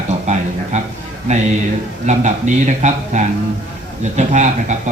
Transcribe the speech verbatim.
ต่อไปนะครับในลำดับนี้นะครับทางเจ้าภาพนะครับ